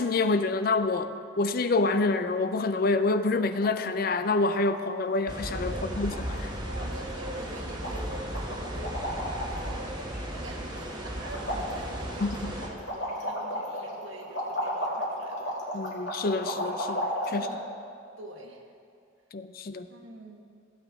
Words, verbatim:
你也会觉得，那我我是一个完整的人，我不可能，我也我也不是每天在谈恋爱，那我还有朋友，我也很想有朋友。嗯，是的，是的，是的，确实。对。对，是的。